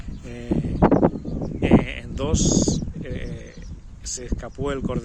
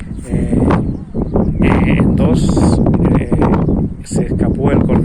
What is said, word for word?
eh, en dos eh, se escapó el cordero.